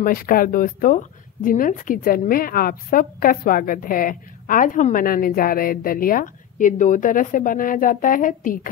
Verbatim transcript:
नमस्कार दोस्तों, जिनल्स किचन में आप सबका स्वागत है। आज हम बनाने जा रहे हैं दलिया। ये दो तरह से बनाया जाता है, तीखा